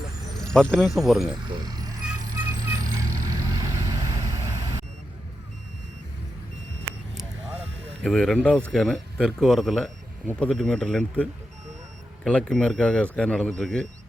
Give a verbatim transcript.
பத்து நிமிஷம் போகிறேங்க. இது ரெண்டாவது ஸ்கேனு. தெற்கு ஓரத்தில் முப்பத்தெட்டு மீட்டர் லென்த்து கிழக்கு மேற்காக ஸ்கேன் நடந்துகிட்ருக்கு.